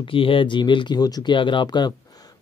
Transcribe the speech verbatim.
की है, जीमेल की हो चुकी है। अगर आपका